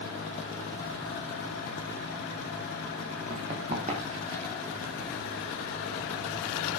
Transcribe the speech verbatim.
(no speech)